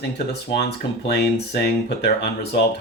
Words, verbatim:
listening to the swans complain, sing, put their unresolved